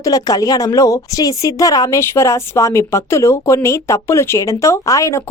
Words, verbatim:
దంపతుల కళ్యాణంలో శ్రీ సిద్ధరామేశ్వర స్వామి భక్తులు కొన్ని తప్పులు చేయడంతో ఆయన